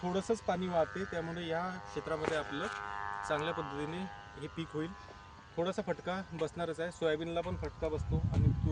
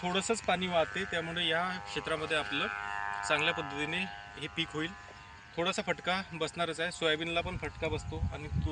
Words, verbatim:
थोडंसंच पाणी वाहते, त्यामुळे या क्षेत्रामध्ये आपलं चांगल्या पद्धतीने हे पीक होईल. थोडासा फटका बसणारच आहे, सोयाबीनला पण फटका बसतो आणि